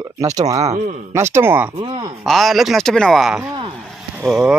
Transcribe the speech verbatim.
నష్టమా నష్టమా ఆరు లక్షలు నష్టపోయినావా? ఓ